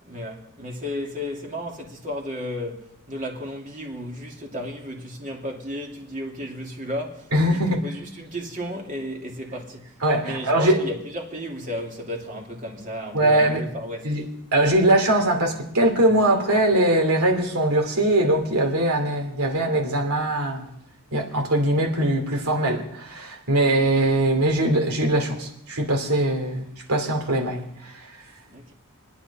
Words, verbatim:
Mais, ouais. Mais c'est c'est- c'est marrant cette histoire de, de la Colombie où juste tu arrives, tu signes un papier, tu dis ok, je veux celui-là, il te pose juste une question et, et c'est parti. Ouais. Mais je Alors pense qu'il y a j'ai plusieurs pays où ça, où ça doit être un peu comme ça, un peu, un ouais, peu le Far West. mais j'ai alors, j'ai eu de la chance hein, parce que quelques mois après, les, les règles sont durcies et donc il y avait un, il y avait un examen il y a- entre guillemets plus, plus formel. Mais, mais j'ai eu, de- j'ai eu de la chance. Je suis passé, je suis passé entre les mailles. Ok.